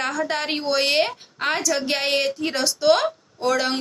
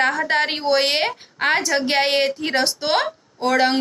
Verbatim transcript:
રાહદારીઓએ આ જગ્યાએથી રસ્તો ઓળંગ્યો।